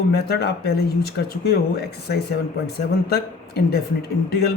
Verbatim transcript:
method आप पहले use कर चुके हो एक्सरसाइज सेवन पॉइंट सेवन तक इंडेफिनिट इंटीग्रल